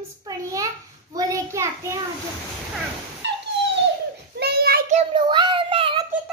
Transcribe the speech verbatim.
पड़ी है वो लेके आते हैं आगे।